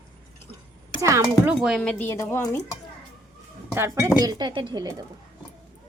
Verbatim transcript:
আচ্ছা আমগুলো বয়ামে দিয়ে দেবো আমি, তারপরে তেলটা এতে ঢেলে দেবো।